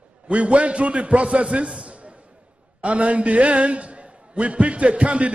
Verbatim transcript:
We went through the processes, and in the end, we picked a candidate.